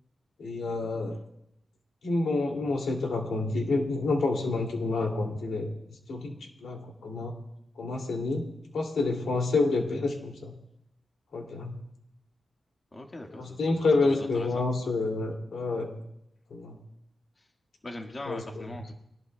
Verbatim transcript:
E uh, ils m'ont ils m'ont certes raconté, euh, non pas aussi qui m'ont raconté l'historique du plat, quoi, comment comment c'est né. Je pense que c'était des Français ou des Belges comme ça. Crois bien. Ok, d'accord, ça, C'était une très ça belle peut être intéressant. expérience. Euh, ouais, ouais, vraiment. Moi, j'aime bien, Très euh, expérience. personnellement.